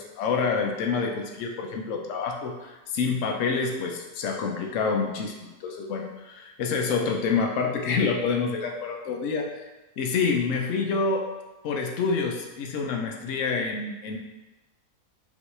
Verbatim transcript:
ahora el tema de conseguir, por ejemplo, trabajo sin papeles, pues se ha complicado muchísimo. Entonces, bueno, ese es otro tema aparte que lo podemos dejar para otro día. Y sí, me fui yo por estudios, hice una maestría en, en